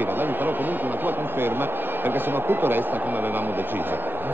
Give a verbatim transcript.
Darmi però comunque una tua conferma, perché sennò tutto resta come avevamo deciso.